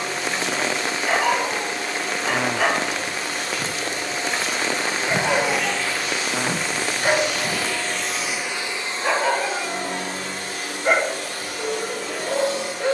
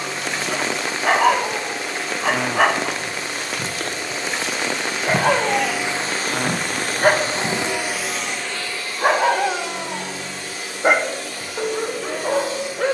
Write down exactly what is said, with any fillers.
(no speech)